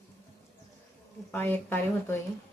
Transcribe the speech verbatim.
पाय एक तारे होतोय.